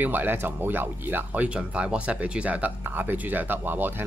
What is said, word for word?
邊位咧就唔好猶豫啦，可以盡快 WhatsApp 俾豬仔又得，打俾豬仔又得，話俾我聽